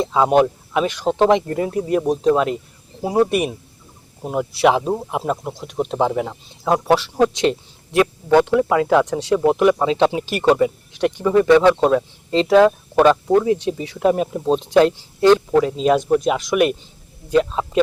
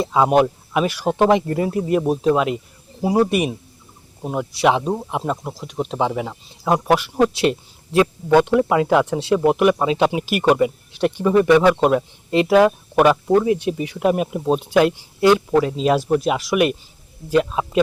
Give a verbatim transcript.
আমল আমি শতভাগ গ্যারান্টি দিয়ে বলতে পারি কোনো দিন কোনো জাদু আপনার কোনো ক্ষতি করতে পারবে না। এখন প্রশ্ন হচ্ছে যে বোতলে পানিতে আছেন সে বোতলে পানিটা আপনি কি করবেন, সেটা কিভাবে ব্যবহার করবেন, এটা করার পূর্বে যে বিষয়টা আমি আপনি বলতে চাই এরপরে নিয়ে আসবো যে আসলে যে আপনি